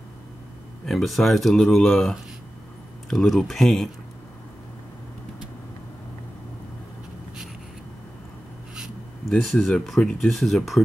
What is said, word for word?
And besides the little uh, the little paint, this is a pretty. This is a pretty.